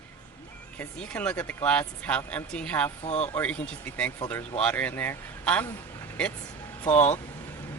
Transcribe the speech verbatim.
Because you can look at the glass as half empty, half full, or you can just be thankful there's water in there. I'm, it's full.